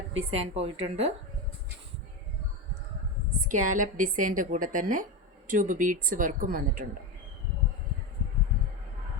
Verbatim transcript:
Design പോയിട്ടുണ്ട്. Scallop ഡിസൈൻ്റെ കൂടെ തന്നെ ട്യൂബ് ബീഡ്സ് വർക്കും വന്നിട്ടുണ്ട്.